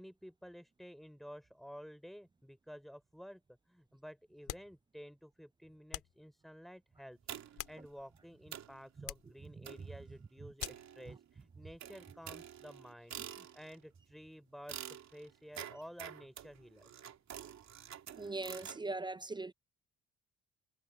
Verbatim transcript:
Many people stay indoors all day because of work, but even ten to fifteen minutes in sunlight helps. And walking in parks or green areas reduce stress. Nature calms the mind, and tree, birds, fresh air all are nature healers. Yes, you are absolutely